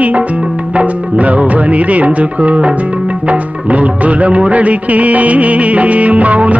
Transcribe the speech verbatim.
నవ్వనిదెందుకో ముద్దుల మురళికి మౌన